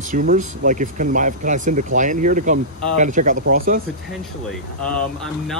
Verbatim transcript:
consumers? Like, if can, my, can I send a client here to come um, kind of check out the process? Potentially. Um, I'm not.